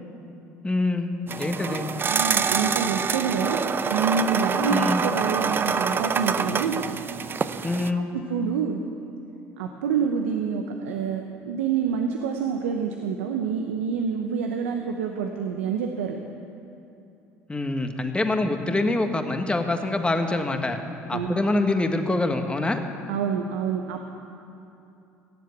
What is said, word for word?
హ్మ్. ఏంటది? అంటే యాక్చువల్‌గా నేను హ్మ్. ఎప్పుడైతే బయటకి వెళ్తానో హ్మ్. అప్పుడు చూడు, అప్పుడు నువ్వు దీన్ని ఒక ఆహ్, దీన్ని మంచి కోసం ఉపయోగించుకుంటావు. నీ నీ నువ్వు ఎదగడానికి ఉపయోగపడుతుందిది అని జెప్పారు. హ్మ్. అంటే మనం ఒత్తిడిని ఒక మంచి అవకాశంగా భావించాలమాట. అప్పుడే మనం ఆ! దీన్ని ఎదుర్కోగలం. అవునా? అవును. అవును. అప్